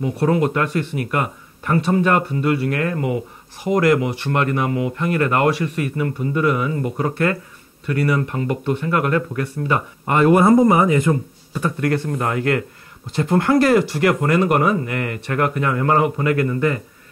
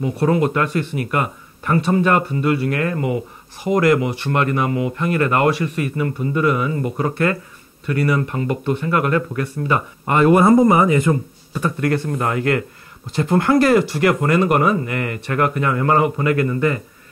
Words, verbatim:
뭐 그런 것도 할 수 있으니까 당첨자 분들 중에 뭐 서울에 뭐 주말이나 뭐 평일에 나오실 수 있는 분들은 뭐 그렇게 드리는 방법도 생각을 해 보겠습니다. 아, 요건 한 번만 예, 좀 부탁드리겠습니다. 이게 뭐 제품 한 개, 두 개 보내는 거는 예, 제가 그냥 웬만하면 보내겠는데